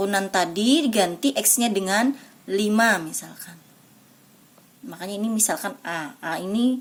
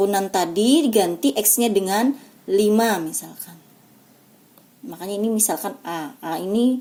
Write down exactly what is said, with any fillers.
Tahunan tadi diganti X-nya dengan lima misalkan. Makanya ini misalkan A. A ini